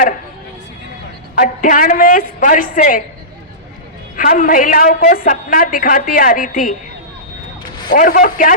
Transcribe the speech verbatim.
अट्ठानवे वर्ष से हम महिलाओं को सपना दिखाती आ रही थी और वो क्या